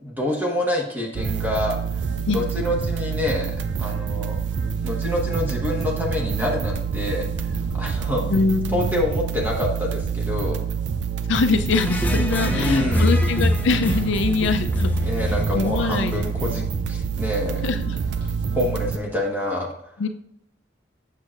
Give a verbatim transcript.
どうしようもない経験が後々にね、あの後々の自分のためになるなんてあの、うん、到底思ってなかったですけど。そうですよね。そんなこの人が、ね、意味あると。ね、なんかもう半分こじねホームレスみたいな。ね